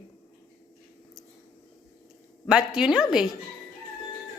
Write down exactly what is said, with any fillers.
બાત્યું ને બે